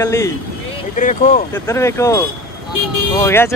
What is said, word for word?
इधर देखो, इधर देखो, हो गया।